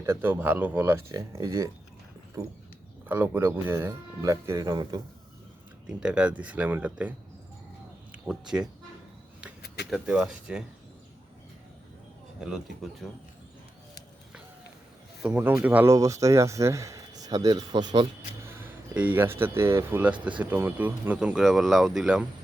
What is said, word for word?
এটা তো ভালো ফল আসছে, এই যে একটু ভালো করে বোঝা যায় ব্ল্যাক চেরি টমেটো। তিনটা গাছ দিয়েছিলাম, এটাতে হচ্ছে, এটাতেও আসছে লতি কচু। তো মোটামুটি ভালো অবস্থায় আছে ছাদের ফসল। এই গাছটাতে ফুল আসতেছে টমেটো, নতুন করে আবার লাউ দিলাম।